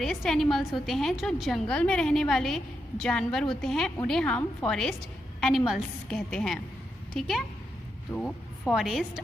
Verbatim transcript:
Forest animals होते हैं जो जंगल में रहने वाले जानवर होते हैं, उन्हें हम फॉरेस्ट एनिमल्स कहते हैं। ठीक है, तो फॉरेस्ट